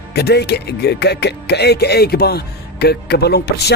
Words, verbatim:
Kaday, ka, ka, ka, kaay, kaay, ka ba, ka, kabalong presya.